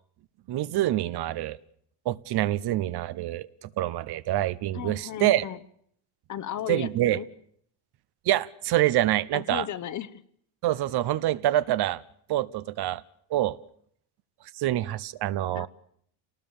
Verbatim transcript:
湖のある、大きな湖のあるところまでドライビングしはいはいはて、い。あの、青一いやつね。人で、いや、それじゃない。なあ、んそうじゃか、ない。そうそうそう、本当にただただ、ボートとかを普通に走、ああ、の、